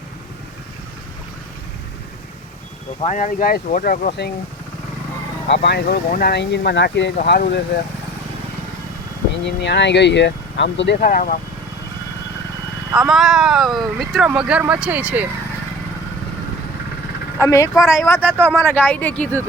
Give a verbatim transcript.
તો finally guys water crossing આ પાણી થોડુંક હોન્ડાના એન્જિનમાં નાખી દઈએ તો સારું રહેશે. એન્જિનની અણાઈ ગઈ છે આમ તો દેખાય. આમાં આમાં મિત્રો મગરમચ્છ છે. અમે એકવાર આવ્યા હતા તો અમારા ગાઈડે કીધું